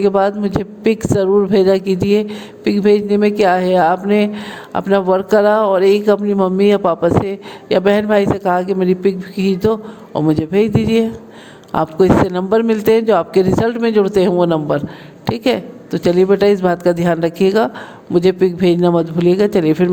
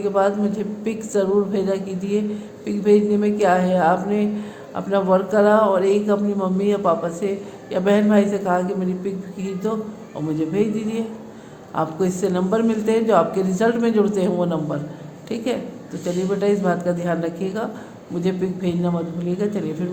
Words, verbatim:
के बाद मुझे पिक ज़रूर भेजा कीजिए। पिक भेजने में क्या है, आपने अपना वर्क करा और एक अपनी मम्मी या पापा से या बहन भाई से कहा कि मेरी पिक खींच दो और मुझे भेज दीजिए। आपको इससे नंबर मिलते हैं जो आपके रिज़ल्ट में जुड़ते हैं वो नंबर, ठीक है। तो चलिए बेटा इस बात का ध्यान रखिएगा, मुझे पिक भेजना मत भूलिएगा। चलिए फिर